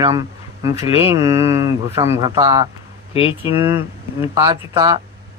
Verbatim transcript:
श्लीं भूसंहता केचिन्निपातिता